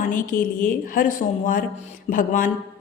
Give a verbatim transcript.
आने के लिए हर सोमवार भगवान